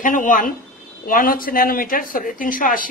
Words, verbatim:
এখানে one one হচ্ছে nanometre, sorry তিনশো আশি